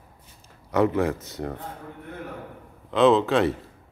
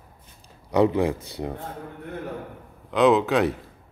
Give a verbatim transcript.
Outlets, ja. Oh, oké. Okay.